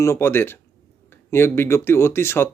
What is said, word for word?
শূন্য পদের নিয়োগ বিজ্ঞপ্তি অতি সত্বর